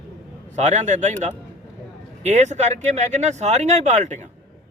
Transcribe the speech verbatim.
ਸਾਰਿਆਂ ਦਾ ਇਦਾਂ ਹੀ ਹੁੰਦਾ। ਇਸ ਕਰਕੇ ਮੈਂ ਕਹਿੰਦਾ ਸਾਰੀਆਂ ਹੀ ਪਾਰਟੀਆਂ